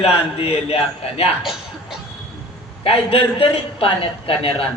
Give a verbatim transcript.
रांधेल्या कन्या काय दरदरीत पाण्यात कन्या रांध